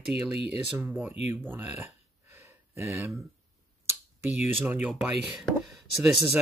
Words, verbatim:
ideally isn't what you want to um, be using on your bike. So this is a